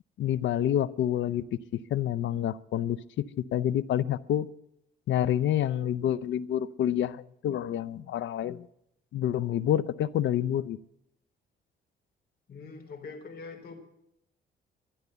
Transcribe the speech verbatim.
di Bali waktu lagi peak season memang nggak kondusif sih Kak. Jadi paling aku nyarinya yang libur-libur kuliah itu loh, yang orang lain belum libur tapi aku udah libur gitu. Hmm, oke oke ya itu